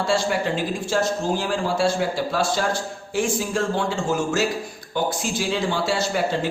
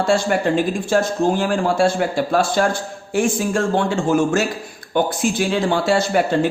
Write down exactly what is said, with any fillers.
মাথায় আসবে একটা নেগেটিভ চার্জ, ক্রোমিয়ামের মাথায় আসবে একটা প্লাস চার্জ। এই সিঙ্গেল বন্ডেড হলো ব্রেক। অক্সিজেনের মাথায় আসবে একটা